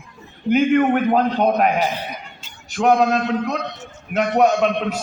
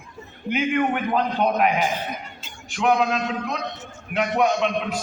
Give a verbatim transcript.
leave you with one thought I have. Shua bangan pun kut, ngakwa ban pun